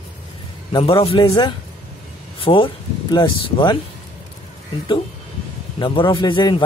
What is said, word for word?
Number of laser four plus one into number of laser in